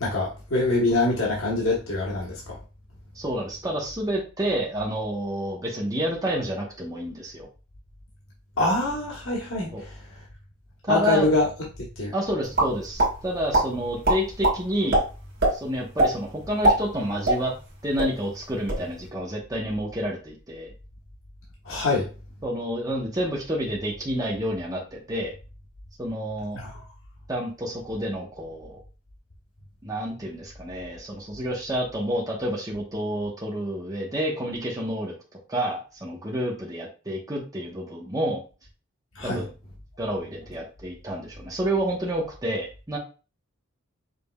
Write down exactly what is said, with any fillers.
なんかウェ、ウェビナーみたいな感じでっていうあれなんですか？そうなんです。ただすべて、あのー別にリアルタイムじゃなくてもいいんですよ。ああ、はいはい。そうアたーカイブだ、があってっていう。あ、そうです、そうです。ただ、その定期的に、そのやっぱりその他の人と交わって何かを作るみたいな時間は絶対に設けられていて、はい。そのなので全部一人でできないようにはなってて、そのちゃんとそこでのこう、なんていうんですかね、その卒業した後も、例えば仕事を取る上でコミュニケーション能力とか、そのグループでやっていくっていう部分も、多はい。分力を入れてやっていたんでしょうね。それは本当に多くて、な